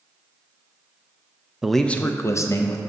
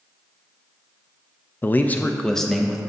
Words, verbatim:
The leaves were glistening with